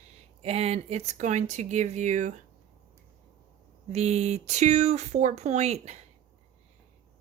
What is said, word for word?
and it's going to give you the two four point